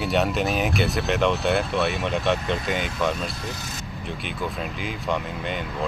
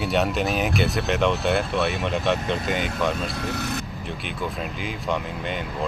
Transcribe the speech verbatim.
जानते नहीं हैं कैसे पैदा होता है, तो आइए मुलाकात करते हैं एक फार्मर से जो कि इको फ्रेंडली फार्मिंग में इन्वॉल्व